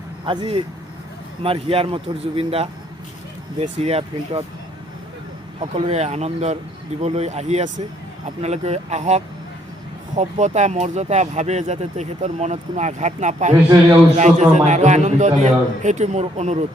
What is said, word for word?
আজি আমাৰ হিয়াৰ মথুৰ জুবিনদা বেচিয়া ফিল্ডত সকলোৱে আনন্দৰ দিবলৈ আহি আছে। আপোনালোকে আহক, সভ্যতা মৰ্যাদাভাৱে যাতে তেখেতৰ মনত কোনো আঘাত নাপায়, ৰাইজে যেন আৰু আনন্দ দিয়ে, সেইটো মোৰ অনুৰোধ।